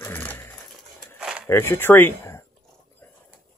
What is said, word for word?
There's your treat.